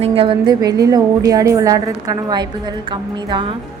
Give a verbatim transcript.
நீங்கள் வந்து வெளியில் ஓடி ஆடி விளையாடுறதுக்கான வாய்ப்புகள் கம்மி தான்.